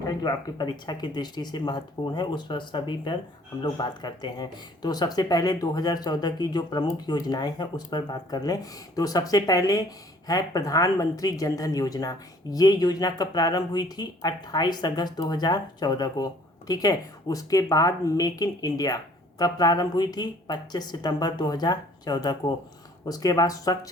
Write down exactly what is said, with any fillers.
है जो आपकी परीक्षा की दृष्टि से महत्वपूर्ण है, उस पर सभी पर हम लोग बात करते हैं। तो सबसे पहले दो हज़ार चौदह की जो प्रमुख योजनाएं हैं उस पर बात कर लें। तो सबसे पहले है प्रधानमंत्री जन धन योजना। ये योजना कब प्रारंभ हुई थी? अट्ठाईस अगस्त दो हज़ार चौदह को, ठीक है। उसके बाद मेक इन इंडिया कब प्रारंभ हुई थी? पच्चीस सितंबर दो हज़ार चौदह को। उसके बाद स्वच्छ